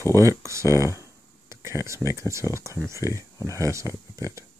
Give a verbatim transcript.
For work, so the cat's making herself comfy on her side of the bed.